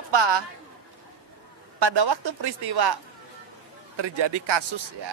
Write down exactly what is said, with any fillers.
Pak, pada waktu peristiwa terjadi kasus ya,